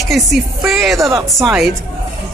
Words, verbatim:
You can see further that side